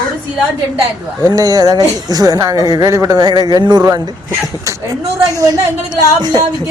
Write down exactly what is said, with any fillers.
ஒரு சீதான் ரெண்டாயிரம் ரூபாய். என்ன நாங்க கேள்விப்பட்ட எண்ணூறு ரூபாண்டு எண்ணூறு ரூபாய்க்கு வேணா எங்களுக்கு லாபம் லாபிக்க